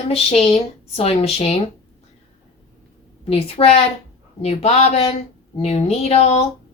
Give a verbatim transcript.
machine, sewing machine, new thread, new bobbin, new needle,